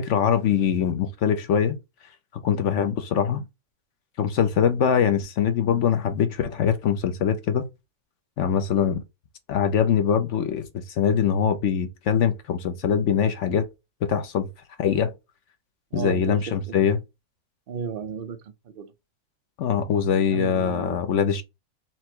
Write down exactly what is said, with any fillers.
فكر عربي مختلف شوية، فكنت بحبه الصراحة. كمسلسلات بقى يعني السنة دي برضو أنا حبيت شوية حاجات في المسلسلات كده. يعني مثلا عجبني برضو السنة دي إن هو بيتكلم كمسلسلات، بيناقش حاجات بتحصل في الحقيقة اه زي لام بالظبط. شمسية. ايوه ايوه ده كان حلو ده. اه وزي آه ولاد الشمس.